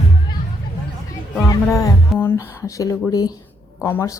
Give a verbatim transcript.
তো আমরা এখন শিলিগুড়ি কমার্স